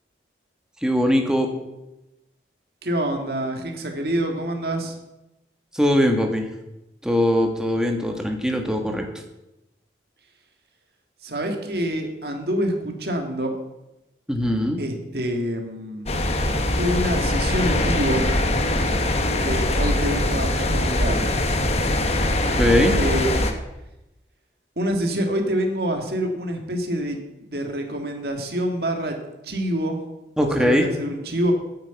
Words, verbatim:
¿Qué hubo, Nico? ¿Qué onda, Hexa querido? ¿Cómo andás? Todo bien, papi. Todo, todo bien, todo tranquilo, todo correcto. Sabés que anduve escuchando Ujú. este, mm, una sesión en vivo de folk electrónica en general. Ok. Eh, una sesión, hoy te vengo a hacer una especie de, de recomendación barra chivo. Ok. ¿Se puede hacer un chivo?